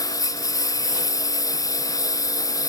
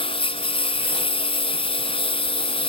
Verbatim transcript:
(no speech)